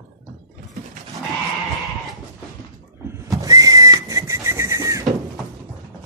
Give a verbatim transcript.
(no speech)